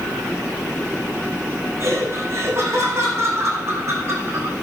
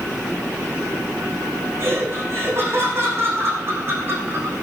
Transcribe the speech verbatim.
(no speech)